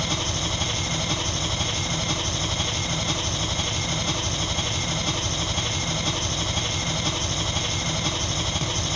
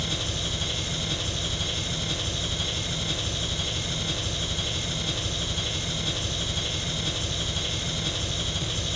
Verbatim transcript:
(no speech)